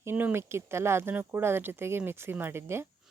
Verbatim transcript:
ಇನ್ನೂ ಮಿಕ್ಕಿತ್ತಲ್ಲ ಅದನ್ನು ಕೂಡ ಅದ್ರ ಜೊತೆಗೆ ಮಿಕ್ಸಿ ಮಾಡಿದ್ದೆ.